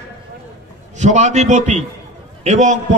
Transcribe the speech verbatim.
সভাধিপতি এবং